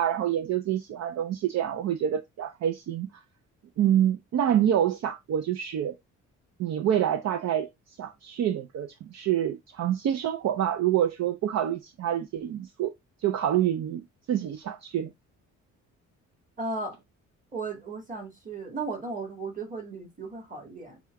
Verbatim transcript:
然后研究自己喜欢的东西，这样我会觉得比较开心。嗯，那你有想过，就是你未来大概想去哪个城市长期生活吗？如果说不考虑其他的一些因素，就考虑你自己想去。呃，我我想去，那我那我我觉得会旅居会好一点，